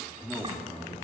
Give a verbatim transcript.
No.